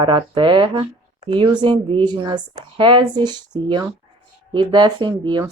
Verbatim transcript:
para a terra, e os indígenas resistiam e defendiam